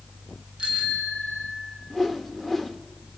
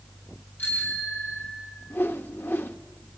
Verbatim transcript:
(no speech)